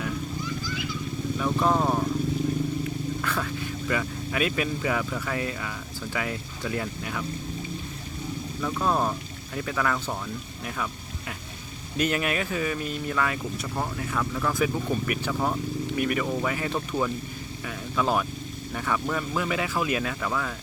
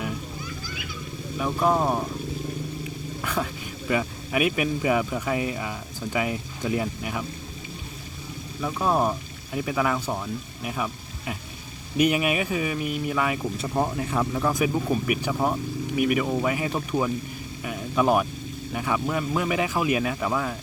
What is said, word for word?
แล้วก็เผื่ออันนี้เป็นเผื่อเผื่อใครสนใจจะเรียนนะครับแล้วก็อันนี้เป็นตารางสอนนะครับดียังไงก็คือมีมีไลน์กลุ่มเฉพาะนะครับแล้วก็ Facebook กลุ่มปิดเฉพาะมีวิดีโอไว้ให้ทบทวนตลอดนะครับเมื่อเมื่อไม่ได้เข้าเรียนนะแต่ว่า